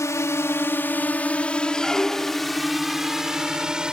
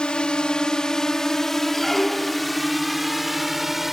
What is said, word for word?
(no speech)